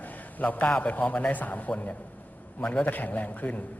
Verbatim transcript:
เราก้าวไปพร้อมกันได้สามคนเนี่ยมันก็จะแข็งแรงขึ้น